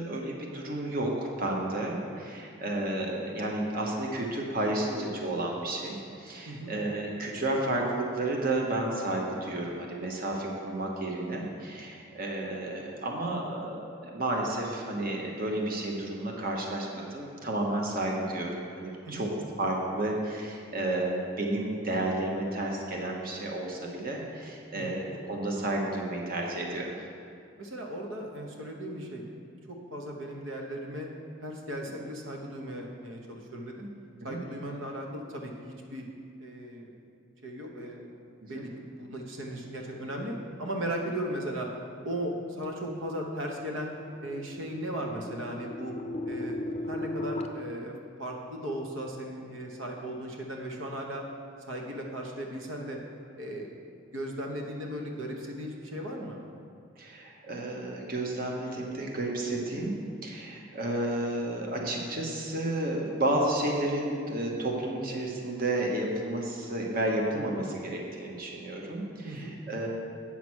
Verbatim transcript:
Öyle bir durum yok bende. Eee, yani, aslında kültür paylaşınca çoğalan bir şey. Hı hı. Eee, kültürel farklılıklara da ben saygı duyuyorum, hani, mesafe kurmak yerine. Eee, ama, eee, maalesef, hani, böyle bir şey durumla karşılaşmadım. Tamamen saygı duyuyorum. Hani, Hı çok hı. farklı, eee, benim değerlerime ters gelen bir şey olsa bile, eee, Evet. bu konuda saygı duymayı tercih ediyorum. Mesela orada, eee, söylediğin bir şey, çok fazla benim değerlerime ters gelse bile saygı duymaya, eee, çalışıyorum dedin. Hı hı. Saygı duymanla alakalı tabii ki hiçbir, eee, şey yok. Eee, Hı hı. belli ki bunun için senin için gerçekten önemli ama merak ediyorum mesela o sana çok fazla ters gelen, eee, şey ne var mesela? Hani, bu, eee, her ne kadar, eee, farklı da olsa senin, eee, sahip olduğun şeyden ve şu an hâlâ saygıyla karşılayabilsen de, eee, gözlemlediğinde, böyle, garipsediğin hiçbir şey var mı? Eee, gözlemlediğimde garipsediğim, eee, açıkçası bazı şeylerin, eee, toplum içerisinde yapılması veya yapılmaması gerektiğini düşünüyorum. Hı hı. Eee